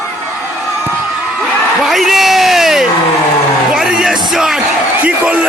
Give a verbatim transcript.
বাইরে কি করলে